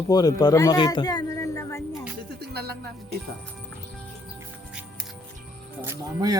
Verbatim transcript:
po rin para makita. Ano lang naman yan? Ito tingnan lang namin kita. Uh, mamaya